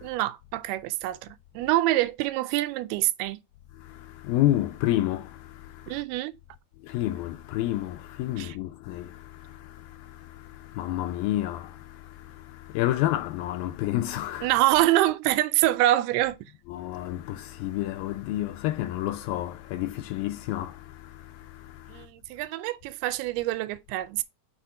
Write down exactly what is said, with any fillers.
No, ok, quest'altro. Nome del primo film Disney. Uh, primo. Mhm. Primo, il primo film Disney. Mamma mia. Ero già nato? No, non penso. No, non penso proprio. No, è impossibile, oddio. Sai che non lo so, è difficilissima. Mm, secondo me è più facile di quello che pensi.